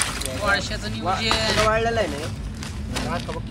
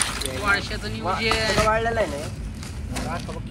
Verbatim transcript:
वाळशाचं नियोजन वाळलेलं आहे ना.